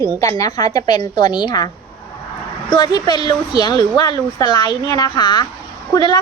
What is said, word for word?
ถึงกันนะคะจะเป็นตัวนี้ค่ะตัวที่เป็นรูเฉียงหรือว่ารูสไลด์เนี่ยนะคะคุณลักษณะ